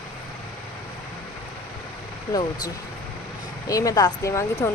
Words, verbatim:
ਲਓ ਜੀ, ਇਹ ਮੈਂ ਦੱਸ ਦੇਵਾਂਗੀ ਤੁਹਾਨੂੰ